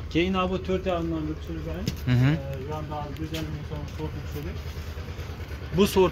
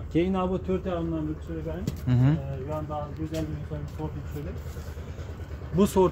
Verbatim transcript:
Keyin bu to'rt yarim nonlik usulga qarang. Yo'nda go'zalligini sorting usulü. Bu sort